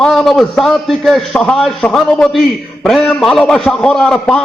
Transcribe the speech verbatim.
মানব জাতিকে সহায় সহানুভূতি প্রেম ভালোবাসা করার